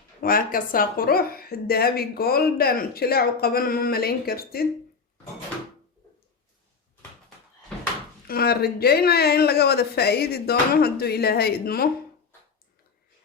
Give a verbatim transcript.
waa ka saa qurux dahabi golden jilaacu qaban ma malayn kartid waan rajaynayaa in laga wada faa'iidi doono hadduu ilaahay idmo